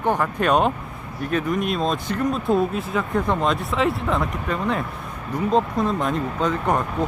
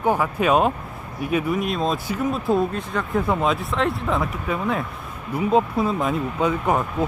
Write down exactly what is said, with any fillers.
것 같아요. 이게 눈이 뭐 지금부터 오기 시작해서 뭐 아직 쌓이지도 않았기 때문에 눈 버프는 많이 못 받을 것 같고,